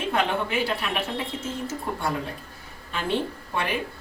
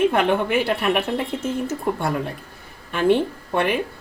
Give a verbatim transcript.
ভালো হবে। এটা ঠান্ডা ঠান্ডা খেতে কিন্তু খুব ভালো লাগে। আমি পরে